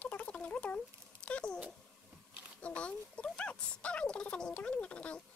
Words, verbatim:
Ito kasi pag nagutom, kain. And then, itong pouch. Pero hindi ko na sasabihin kung anong nakalagay.